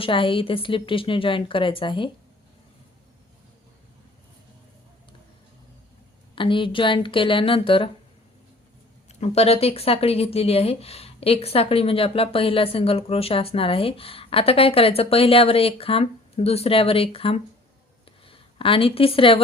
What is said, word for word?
आहे इथे slip स्टिचने joint करायचं आहे आणि जॉईंट केल्यानंतर परत एक साखळी घेतलेली आहे। एक साखळी म्हणजे आपला पहिला सिंगल क्रोशा असणार आहे। आता काय करायचं, पहिल्यावर एक खांब, दुसऱ्यावर एक खांब आणि तिसऱ्यावर